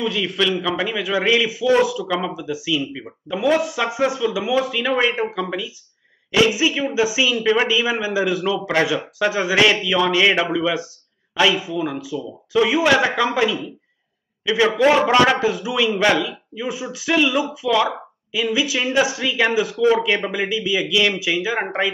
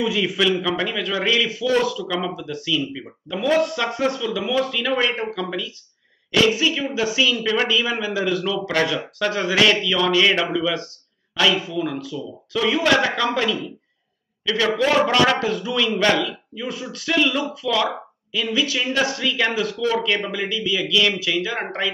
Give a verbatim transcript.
huge film company which were really forced to come up with the scene pivot. The most successful, the most innovative companies execute the scene pivot even when there is no pressure, such as Raytheon, A W S, iPhone and so on. So you as a company, if your core product is doing well, you should still look for in which industry can this core capability be a game changer and try